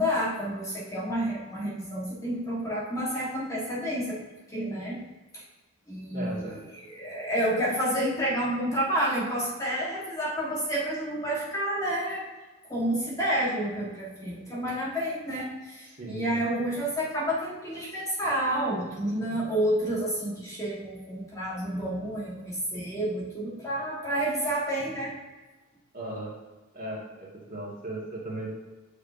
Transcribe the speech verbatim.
Dá, quando você quer uma, uma revisão, você tem que procurar com uma certa antecedência, porque, né? E é, eu quero fazer, entregar um bom trabalho, eu posso até revisar para você, mas não vai ficar, né? Como se deve, eu prefiro trabalhar bem, né? Sim. E aí hoje você acaba tendo que dispensar outras, assim, que chegam com um prazo bom, eu recebo e tudo, para revisar bem, né? Ah, é, é, senão você, você também